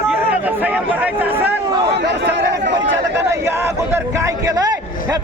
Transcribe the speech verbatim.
संयम बघायचा असेल तर संगणक परिचालकांना या अगोदर काय केलंय